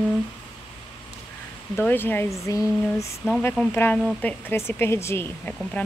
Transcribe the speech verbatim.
Dois reaisinhos. Não vai comprar no Cresci Perdi. Vai comprar